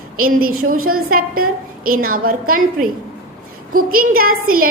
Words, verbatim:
in the social sector in our country. Cooking gas cylinder